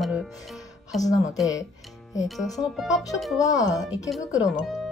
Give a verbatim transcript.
なるはずなので、えーと、そのポップアップショップは池袋の